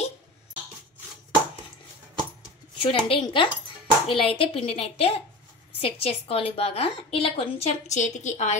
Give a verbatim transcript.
చూడండి ఇంకా ఇలా అయితే పిండిని అయితే సెట్ చేసుకోవాలి బాగా. ఇలా కొంచెం చేతికి ఆయిల్